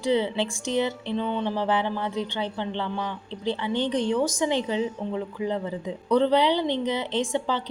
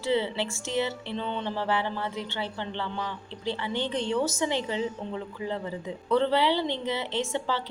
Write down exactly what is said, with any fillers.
Next year இன்னும் நம்ம வேறு மாதிரி ட்ரை பண்ணலாமா, இப்படி அநேக யோசனைகள் உங்களுக்குள்ளே வருது. ஒருவேளை நீங்கள் ஏசப்பா